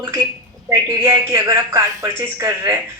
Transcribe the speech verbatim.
criteria है कि अगर आप कार परचेज कर रहे हैं